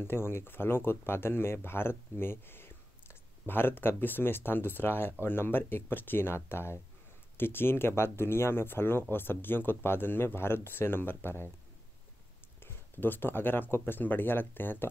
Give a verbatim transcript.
जानते होंगे कि फलों के उत्पादन में भारत में भारत का विश्व में स्थान दूसरा है और नंबर एक पर चीन आता है कि चीन के बाद दुनिया में फलों और सब्जियों के उत्पादन में भारत दूसरे नंबर पर है। तो दोस्तों, अगर आपको प्रश्न बढ़िया लगते हैं तो